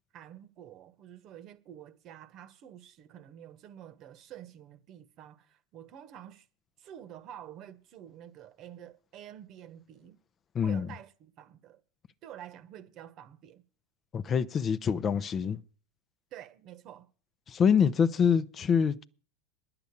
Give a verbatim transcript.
韩国，或者说有一些国家，它素食可能没有这么的盛行的地方，我通常住的话，我会住那个 Airbnb， 会有带厨房的，嗯、对我来讲会比较方便。我可以自己煮东西。对，没错。所以你这次去